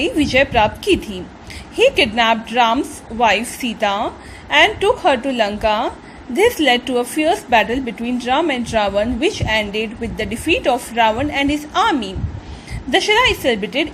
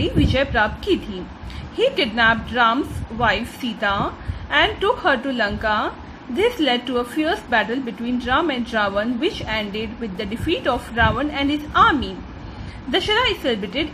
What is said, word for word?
विजय प्राप्त की थी। He kidnapped Ram's wife Sita and took her to Lanka. This led to a fierce battle between Ram and Ravan, which ended with the defeat of Ravan and his army. Dashera is celebrated